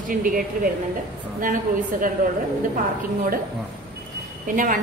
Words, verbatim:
Indicator വരുന്നുണ്ട്. ഇതാണ് cruise controller. ഇത് പാർക്കിംഗ് മോഡ്. പിന്നെ